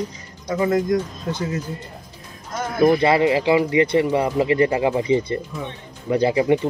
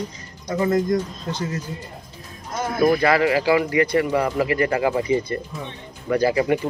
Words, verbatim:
এখন এই যে ফেসে গেছি। তো যার অ্যাকাউন্ট দিয়েছেন বা আপনাকে যে টাকা পাঠিয়েছে বা যাকে আপনি